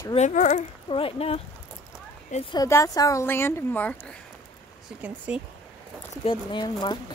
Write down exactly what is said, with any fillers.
river right now. And so that's our landmark, as you can see. It's a good landmark.